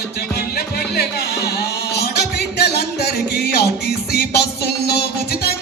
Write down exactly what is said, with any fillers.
పల్లె పల్లెగా ఆడబిడ్డలందరికీ ఆర్టీసీ బస్సుల్లో ఉచితంగా